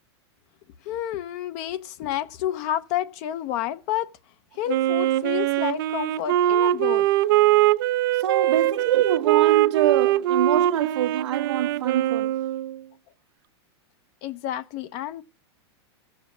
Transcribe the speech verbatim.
Hmm, beach snacks do have that chill vibe, but hill food feels like comfort in a bowl. So basically, you want uh, emotional food. I want fun food. Exactly, and